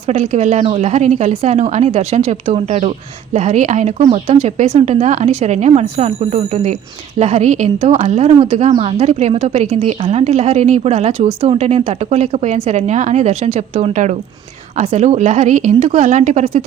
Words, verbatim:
హాస్పిటల్కి వెళ్ళాను, లహరిని కలిశాను అని దర్శన్ చెప్తూ ఉంటాడు. లహరి ఆయనకు మొత్తం చెప్పేసి ఉంటుందా అని శరణ్య మనసులో అనుకుంటూ ఉంటుంది. లహరి ఎంతో అల్లారు ముద్దుగా మా అందరి ప్రేమతో పెరిగింది, అలాంటి లహరిని ఇప్పుడు అలా చూస్తూ ఉంటే నేను తట్టుకోలేకపోయాను శరణ్య అని దర్శన్ చెప్తూ ఉంటాడు. అసలు లహరి ఎందుకు అలాంటి పరిస్థితి